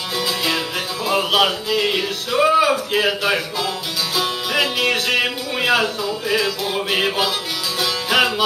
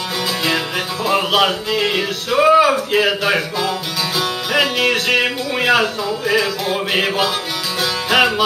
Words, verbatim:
Глазные слезы дождем, не зиму я сон и помимо.